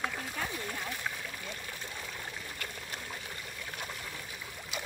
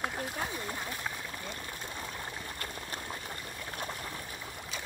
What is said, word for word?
Cá gì hả?